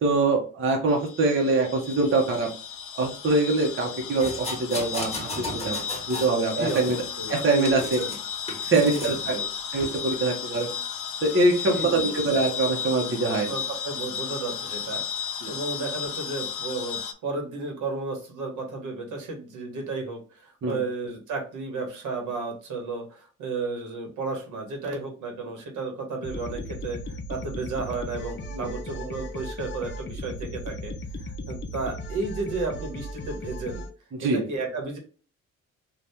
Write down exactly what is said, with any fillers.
তো আ এখন অসুস্থ হয়ে গেলে এখন সিজনটাও খারাপ। অসুস্থ হয়ে গেলে কালকে কিভাবে অফিসে যাবো বা অফিসে যাবো দিতে হবে। আপনার জি, অ্যাসাইনমেন্ট অবশ্যই, অ্যাসাইনমেন্ট আছে, সেমিস্টার থাক সেমিস্টার পরীক্ষা থাকতে পারে। তো এইসব জি, কথা জি। চিন্তা করে আরকি অনেক সময় ভিজা হয়। আপনার কথায় বো বোঝা যাচ্ছে সেটা। জি, এবং দেখা যাচ্ছে যে প পরের দিনের কর্মব্যস্ততার কথা ভেবে তা সে যে যেটাই হোক, হুম, ওই চাকরি, ব্যবসা বা হচ্ছে হলো এ পড়াশোনা যেটাই হোক না কেন সেটার কথা ভেবে অনেক ক্ষেত্রে রাতে ভেজা হয় না এবং কাপড়-চোপড়গুলো পরিষ্কার করার একটা বিষয় থেকে থাকে। তা এই যে, যে আপনি বৃষ্টিতে ভেজেন, জি। এটা কি একা ভিজে